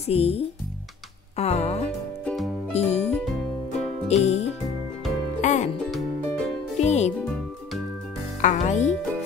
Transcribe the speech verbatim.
C R E A M, crane. I